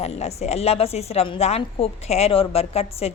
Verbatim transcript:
अल्लाह से। अल्लाह बस इस रमज़ान खूब खैर और बरकत से